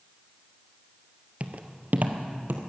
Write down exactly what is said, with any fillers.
(no speech)